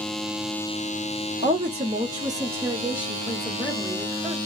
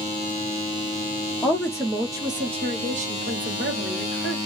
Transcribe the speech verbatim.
All the tumultuous interrogation points of reverie recur.